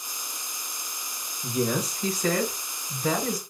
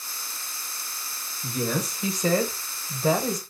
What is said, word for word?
"Yes," he said, "that is